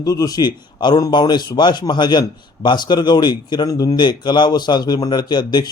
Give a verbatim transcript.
नंदू जोशी, अरुण बावणे, सुभाष महाजन, भास्कर गवडी, किरण धुंदे, कला व सांस्कृतिक मंडळाचे अध्यक्ष